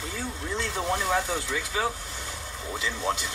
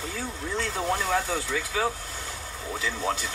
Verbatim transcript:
Were you really the one who had those rigs built? Odin wanted